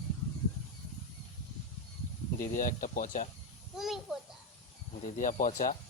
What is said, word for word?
দিদিয়া একটা পচা, দিদিয়া পচা।